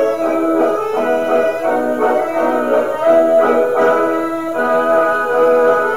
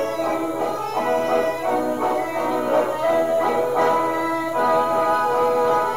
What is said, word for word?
(no speech)